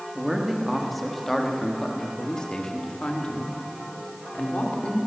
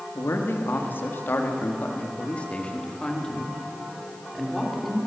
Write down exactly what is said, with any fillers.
A worthy officer started from Putney Police Station to find you, and walked into